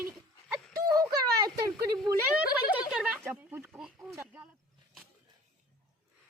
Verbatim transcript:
તું શું કરવા તરકુની બોલે પંચાયત કરવા ચપ્પુ કો કો